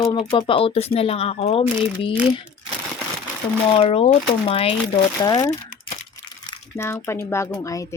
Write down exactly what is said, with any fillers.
So, magpapautos na lang ako, maybe tomorrow to my daughter ng panibagong item.